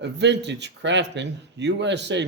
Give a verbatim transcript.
A vintage Craftsman U S A